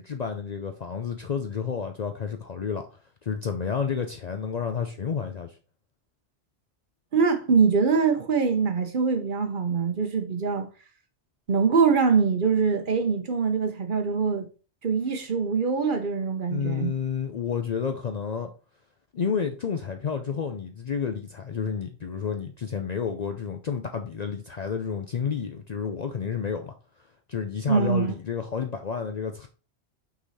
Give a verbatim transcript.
置办的这个房子、车子之后啊，就要开始考虑了，就是怎么样这个钱能够让它循环下去。那你觉得会哪些会比较好呢？就是比较能够让你就是哎，你中了这个彩票之后就衣食无忧了，就是那种感觉。嗯，我觉得可能因为中彩票之后，你的这个理财，就是你比如说你之前没有过这种这么大笔的理财的这种经历，就是我肯定是没有嘛，就是一下子要理嗯这个好几百万的这个